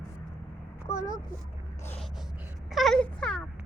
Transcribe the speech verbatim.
Koruk. Kaltak.